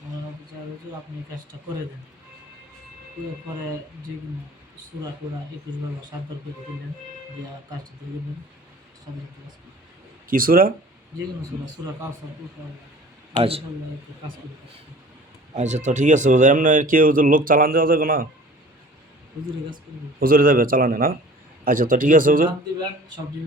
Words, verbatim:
আমার কাছে চাইবে যে আপনি কাজটা করে দেন, পরে যে কোনো সুরা টুরা একুশ বার বা সাত বার করে দিলেন, দিয়ে কাজটা করে দিলেন। কি সুরা? যে কোনো সুরা, সুরা কাউসার। আচ্ছা কাজ করে। আচ্ছা তো ঠিক আছে, ওদের এমন কি লোক চালান দেওয়া যাবে না? হুজুরে কাজ করবে, হুজুরে যাবে চালানে না? আচ্ছা তো ঠিক আছে হুজুর।